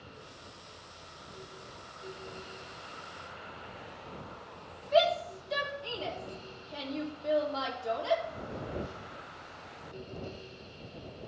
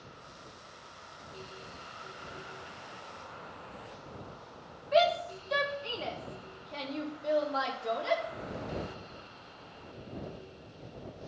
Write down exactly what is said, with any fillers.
Mister Venus, can you fill my donut?